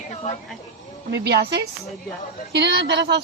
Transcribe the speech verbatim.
May biyases? May biyases. Sino nagdala sa